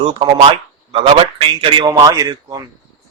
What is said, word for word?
ரூபமாய் பகவத் கைங்கரியமாய் இருக்கும்.